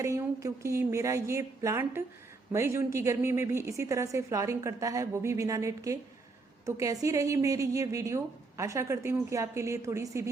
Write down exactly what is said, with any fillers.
रही हूँ क्योंकि मेरा ये प्लांट मई जून की गर्मी में भी इसी तरह से फ्लावरिंग करता है, वो भी बिना नेट के। तो कैसी रही मेरी ये वीडियो, आशा करती हूँ कि आपके लिए थोड़ी सी भी